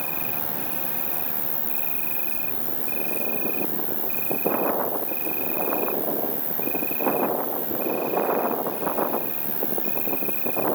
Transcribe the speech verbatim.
(no speech)